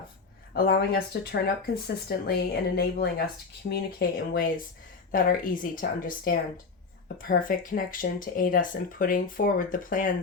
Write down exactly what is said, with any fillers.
allowing us to turn up consistently and enabling us to communicate in ways that are easy to understand. A perfect connection to aid us in putting forward the plans